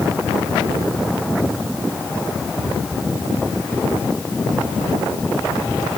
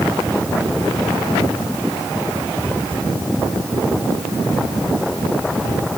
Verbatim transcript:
(no speech)